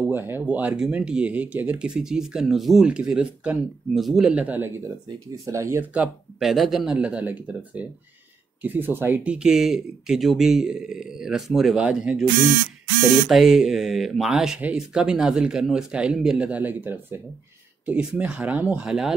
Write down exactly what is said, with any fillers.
हुआ है वो आर्ग्यूमेंट ये है कि अगर किसी चीज़ का नुज़ूल, किसी रिज़्क़ का नुज़ूल अल्लाह ताला की तरफ से, किसी सलाहियत का पैदा करना अल्लाह ताला की तरफ से, किसी सोसाइटी के के जो भी रस्म व रिवाज हैं, जो भी तरीक़े माश है, इसका भी नाजिल करना और इसका इल्म भी अल्लाह ताला की तरफ से है, तो इसमें हराम व हलाल